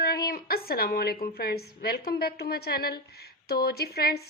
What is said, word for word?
रहीम अस्सलामुअलैकुम friends, welcome back to my channel. तो जी friends,